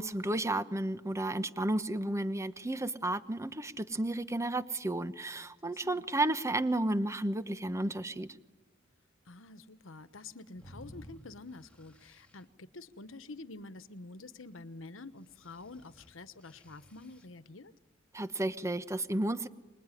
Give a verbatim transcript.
zum Durchatmen oder Entspannungsübungen wie ein tiefes Atmen unterstützen die Regeneration. Und schon kleine Veränderungen machen wirklich einen Unterschied. Ah, super. Das mit den Pausen klingt besonders gut. Ähm, gibt es Unterschiede, wie man das Immunsystem bei Männern und Frauen auf Stress oder Schlafmangel reagiert? Tatsächlich, das Immunsystem